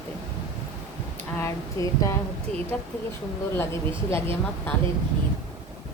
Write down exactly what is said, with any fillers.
আর যেটা হচ্ছে এটার থেকে সুন্দর লাগে, বেশি লাগে আমার তালের ক্ষীর।